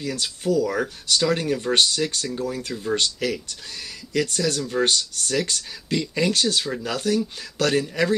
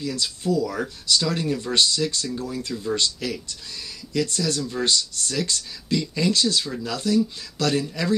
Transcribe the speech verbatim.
Philippians four, starting in verse six and going through verse eight. It says in verse six, "Be anxious for nothing, but in every